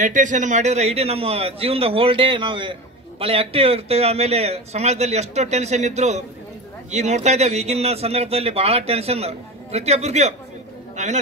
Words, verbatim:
Meditation ಮಾಡಿದ್ರೆ ಇಡೀ ನಮ್ಮ ಜೀವನದ ಹೋಲ್ ಡೇ ನಾವು ಬಹಳ ಆಕ್ಟಿವ್ ಇರ್ತೇವೆ. ಆಮೇಲೆ ಸಮಾಜದಲ್ಲಿ ಎಷ್ಟೋ ಟೆನ್ಷನ್ ಇದ್ರು ಈಗ ನೋಡ್ತಾ ಇದ್ದೇವೆ, ಈಗಿನ ಸಂದರ್ಭದಲ್ಲಿ ಬಹಳ ಟೆನ್ಷನ್ ಪ್ರತಿಯೊಬ್ಬರಿಗೂ. ನಾವೇನೋ